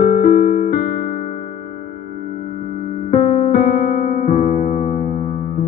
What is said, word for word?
(no speech)